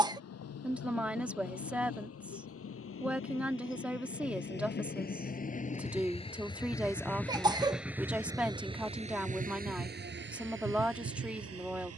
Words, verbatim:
and the miners were his servants, working under his overseers and officers, to do till three days after, which I spent in cutting down with my knife some of the largest trees in the royal